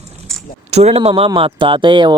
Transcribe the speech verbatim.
చూడండి మామ, మా తాతయ్య